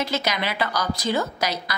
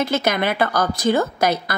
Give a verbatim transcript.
ক্যামেরাটা অফ ছিল তাই